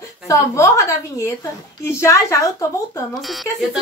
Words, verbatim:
Só vou rodar a vinheta e já já eu tô voltando. Não se esqueça.